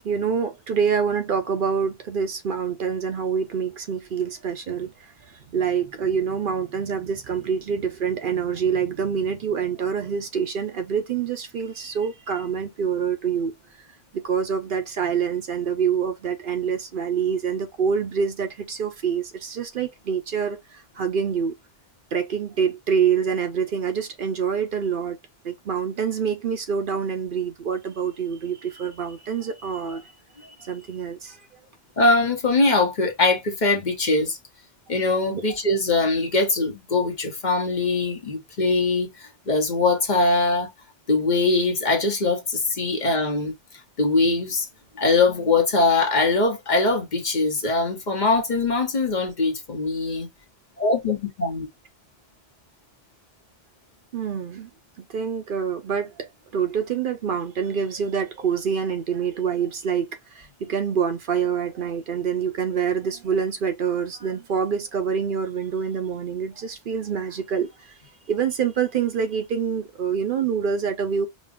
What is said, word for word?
You know, today I want to talk about this mountains and how it makes me feel special. Like, uh, you know, mountains have this completely different energy. Like, the minute you enter a hill station, everything just feels so calm and purer to you because of that silence and the view of that endless valleys and the cold breeze that hits your face. It's just like nature hugging you, trekking t- trails and everything. I just enjoy it a lot. Like mountains make me slow down and breathe. What about you? Do you prefer mountains or something else? Um, for me, I pre- I prefer beaches. You know, beaches. Um, you get to go with your family. You play. There's water, the waves. I just love to see um the waves. I love water. I love I love beaches. Um, for mountains, mountains don't do it for me. I don't think you can- Hmm. I think, uh, but don't you think that mountain gives you that cozy and intimate vibes? Like you can bonfire at night and then you can wear this woolen sweaters, then fog is covering your window in the morning. It just feels magical. Even simple things like eating, uh, you know, noodles at a view